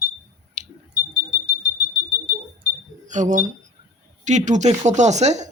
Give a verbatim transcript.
এবং টি টুতে কত আছে